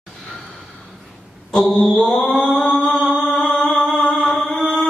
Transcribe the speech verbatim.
Allah